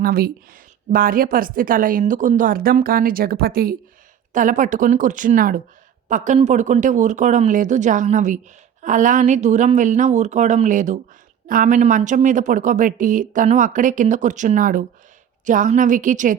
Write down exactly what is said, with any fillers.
నవి. భార్య పరిస్థితి అలా ఎందుకుందో అర్థం కాని జగపతి తల పట్టుకొని కూర్చున్నాడు. పక్కన పడుకుంటే ఊరుకోవడం లేదు జాహ్నవి. అలా అని దూరం వెళ్ళినా ఊరుకోవడం లేదు. ఆమెను మంచం మీద పడుకోబెట్టి తను అక్కడే కింద కూర్చున్నాడు. జాహ్నవికి చేతి